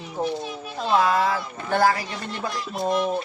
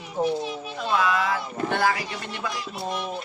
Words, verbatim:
ko. Awan, lalaki kami ni Bakit mo.